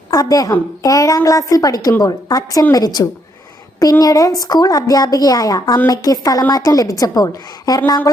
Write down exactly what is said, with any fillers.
അദ്ദേഹം ഏഴാം ക്ലാസ്സിൽ പഠിക്കുമ്പോൾ അച്ഛൻ മരിച്ചു. പിന്നീട് സ്കൂൾ അധ്യാപികയായ അമ്മയ്ക്ക് സ്ഥലമാറ്റം ലഭിച്ചപ്പോൾ എറണാകുളം